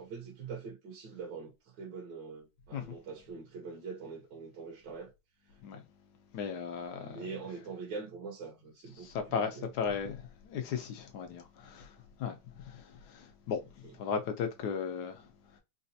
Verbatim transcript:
En fait, c'est tout à fait possible d'avoir une très bonne euh, Mhm. alimentation, une très bonne diète en, est- en étant végétarien. Ouais. Mais euh, Mais en étant vegan, pour moi, ça, c'est beaucoup ça plus paraît, ça compliqué. paraît excessif, on va dire. Ouais. Bon, faudrait peut-être que